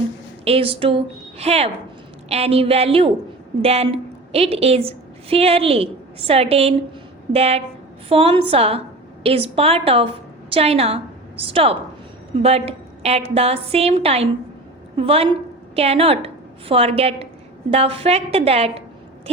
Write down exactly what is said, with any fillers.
is to have any value, then it is fairly certain that Formosa is part of China. Stop. But at the same time, one cannot forget the fact that